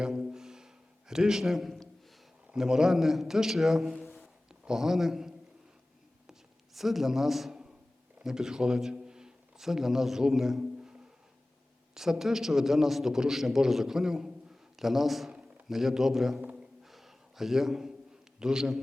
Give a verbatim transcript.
грішне, неморальне, те, що я погане, це для нас не підходить, це для нас згубне. Це те, що веде нас до порушення Божих законів, для нас не є добре, а є дуже